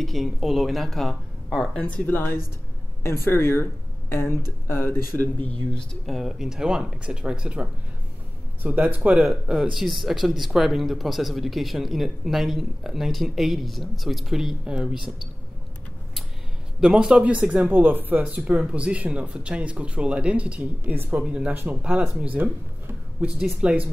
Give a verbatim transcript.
speaking, Olo and Aka are uncivilized, inferior, and uh, they shouldn't be used uh, in Taiwan, et cetera, et cetera. So that's quite a. Uh, she's actually describing the process of education in the nineteen eighties, so it's pretty uh, recent. The most obvious example of uh, superimposition of a Chinese cultural identity is probably the National Palace Museum, which displays